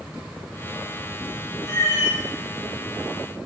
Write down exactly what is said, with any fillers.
(no speech)